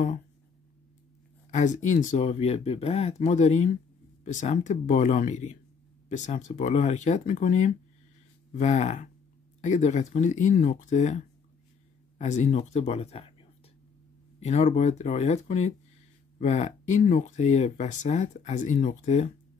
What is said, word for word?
از این زاویه به بعد ما داریم به سمت بالا میریم، به سمت بالا حرکت میکنیم و اگه دقت کنید این نقطه از این نقطه بالاتر میفته. اینا رو باید رعایت کنید و این نقطه وسط از این نقطه